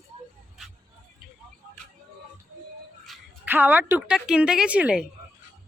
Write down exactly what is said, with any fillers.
খাবার টুকটাক কিনতে গেছিলে?